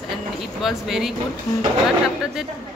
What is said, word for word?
and it was very good, but after that